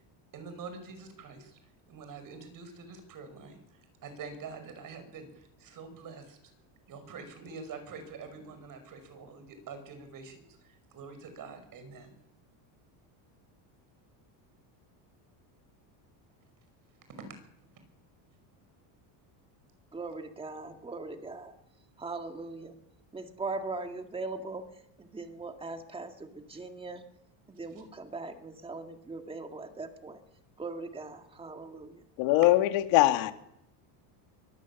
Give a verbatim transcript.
In the Lord Jesus Christ, and when I've introduced to this prayer line, I thank God that I have been so blessed. Y'all pray for me as I pray for everyone, and I pray for all of our generations. Glory to God. Amen. Glory to God. Glory to God. Hallelujah. Miss Barbara, are you available? And then we'll ask Pastor Virginia, and then we'll come back. Miss Helen, if you're available at that point. Glory to God. Hallelujah. Glory to God.